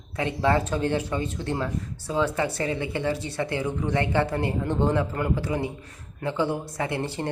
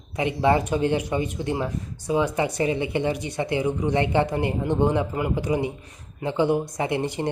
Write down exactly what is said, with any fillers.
તારીખ બાર છ બે હજાર ચોવીસ સુધીમાં સ્વ હસ્તાક્ષરે લખેલ અરજી સાથે રૂબરૂ લાયકાત અને અનુભવના પ્રમાણપત્રોની નકલો સાથે નીચેની